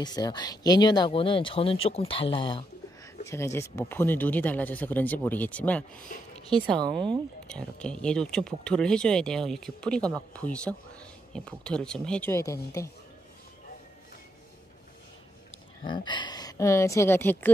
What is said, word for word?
있어요. 예년하고는 저는 조금 달라요. 제가 이제 뭐 보는 눈이 달라져서 그런지 모르겠지만 희성, 자 이렇게 얘도 좀 복토를 해줘야 돼요. 이렇게 뿌리가 막 보이죠? 예, 복토를 좀 해줘야 되는데 자, 어, 제가 댓글